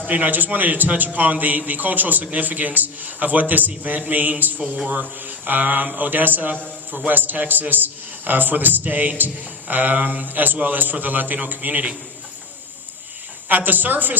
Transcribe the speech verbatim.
I just wanted to touch upon the, the cultural significance of what this event means for um, Odessa, for West Texas, uh, for the state, um, as well as for the Latino community. At the surface,